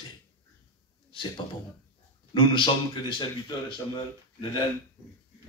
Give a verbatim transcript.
écoutez, c'est pas bon. Nous ne sommes que des serviteurs, Samuel, le L.